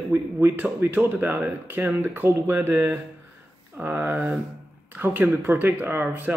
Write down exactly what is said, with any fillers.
We we talked we talked about it. Can the cold weather? Uh, how can we protect ourselves?